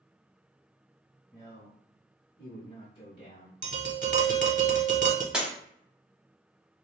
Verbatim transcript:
No, he would not go down.